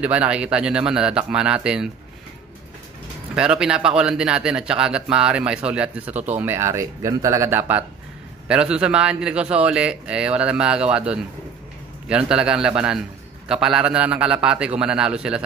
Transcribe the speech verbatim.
Di ba, nakikita nyo naman, nadadakma natin. Pero pinapakulan din natin at saka hanggat maaari maisoli natin sa totoong may-ari. Ganun talaga dapat. Pero sa mga hindi nagsosoli, eh wala tayong magagawa doon. Ganun talaga ang labanan. Kapalaran na lang ng kalapate kung mananalo sila sa